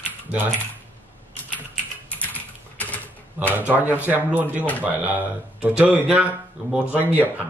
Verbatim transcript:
Đấy. À, cho anh em xem luôn chứ không phải là trò chơi nhá. Một doanh nghiệp hẳn